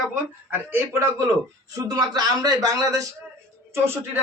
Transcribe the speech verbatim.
কাপড়। আর এই প্রোডাক্টগুলো শুধুমাত্র আমরাই বাংলাদেশ চৌষট্টি